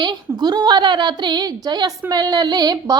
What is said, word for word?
ಗುರುವಾರ ರಾತ್ರಿ ಜಯ ಸ್ಮೈಲ್ನಲ್ಲಿ